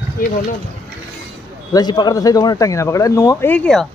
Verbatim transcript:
ये बोलो रस्सी पकड़ तो सही, दो मिनट टंगी ना पकड़ा। नो ये क्या